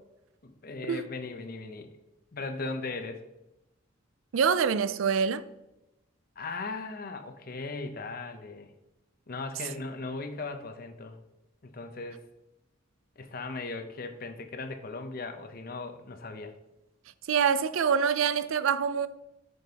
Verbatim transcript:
Eh, vení, vení, vení. ¿Pero de dónde eres? Yo de Venezuela. Ah, ok, dale. No, es que no, no ubicaba tu acento. Entonces, estaba medio que pensé que eras de Colombia o si no, no sabía. Sí, a veces que uno ya en este bajo mundo